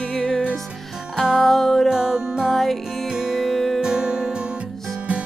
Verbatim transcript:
tears out of my ears.